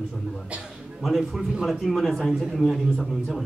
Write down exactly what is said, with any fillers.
सोध्नुभयो। मलाई फुलफिल मलाई तीन महिना चाहिन्छ, तीन महिना दिन सक्नुहुन्छ